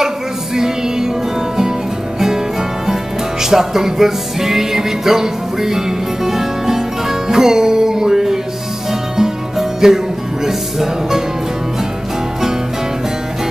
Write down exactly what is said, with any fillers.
vazio, está tão vazio e tão frio como esse teu coração.